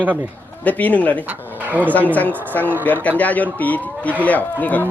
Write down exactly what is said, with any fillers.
ครับนี่ได้ปีหนึ่งแล้วนี่สั่งสั่งสั่งเดือนกันยายนปีปีที่แล้วนี่ก็